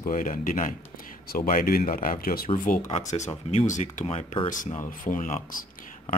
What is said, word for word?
go ahead and deny. So by doing that, I have just revoked access of music to my personal phone locks.